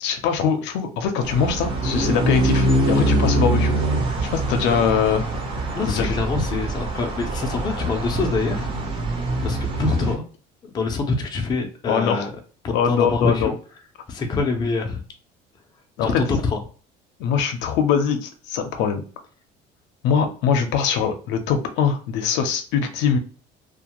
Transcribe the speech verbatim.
Je sais pas, je trouve, je trouve. En fait, quand tu manges ça, c'est c'est l'apéritif. Et après, tu passes au barbecue. Je sais pas si t'as déjà. Non, t'as déjà c'est fait. clairement, c'est ça. Ouais, mais ça sent bien que tu parles de sauce d'ailleurs. Parce que pour toi, dans les sandwichs que tu fais Oh non. euh, pour Oh dans un non, non, barbecue, non. c'est quoi les meilleurs? En Genre ton top fait, trois. moi, je suis trop basique. C'est ça le problème. Moi, moi, je pars sur le top un des sauces ultimes